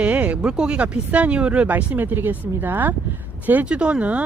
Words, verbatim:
물고기가 비싼 이유를 말씀해 드리겠습니다. 제주도는